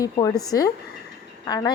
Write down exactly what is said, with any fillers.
போயிடுச்சு. ஆனால்